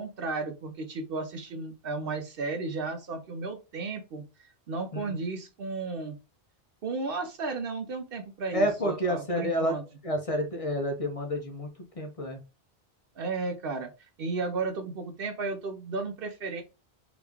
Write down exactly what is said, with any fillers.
contrário, porque, tipo, eu assisti umas séries já, só que o meu tempo não condiz hum. com, com a série, né? Eu não tenho tempo para isso. É, porque só, a série, ela, a série ela demanda de muito tempo, né? É, cara. E agora eu tô com pouco tempo, aí eu tô dando preferência